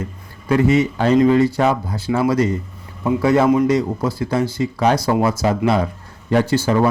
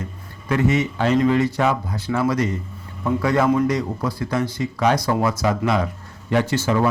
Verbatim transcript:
तरीही ऐनवेळीच्या भाषणामध्ये पंकजा मुंडे उपस्थितांशी काय संवाद साधणार याची सर्व